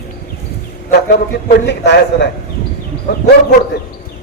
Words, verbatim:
धक्काबुक्कीत पडली की नाही असं नाही, पण कोण फोडते?